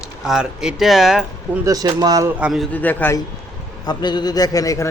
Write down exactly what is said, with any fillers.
আর এটা কোন দেশের মাল আমি যদি দেখাই, আপনি যদি দেখেন এখানে